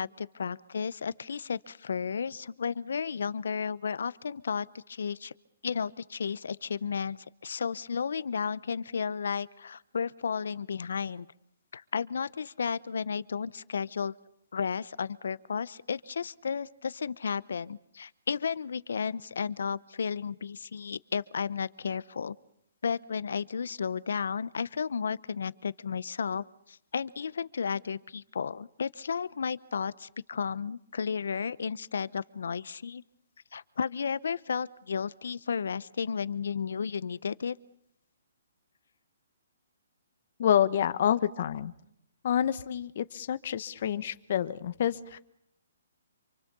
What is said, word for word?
have to practice, at least at first. When we're younger, we're often taught to chase, you know, to chase achievements. So slowing down can feel like we're falling behind. I've noticed that when I don't schedule rest on purpose, it just does, doesn't happen. Even weekends end up feeling busy if I'm not careful. But when I do slow down, I feel more connected to myself and even to other people. It's like my thoughts become clearer instead of noisy. Have you ever felt guilty for resting when you knew you needed it? Well, yeah, all the time. Honestly, it's such a strange feeling because